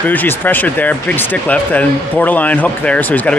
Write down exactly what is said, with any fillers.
Bougie's pressured there, big stick lift and borderline hook there, so he's got to